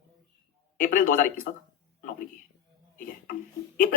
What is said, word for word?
अप्रैल दो हजार इक्कीस तक नौकरी की है, ठीक है।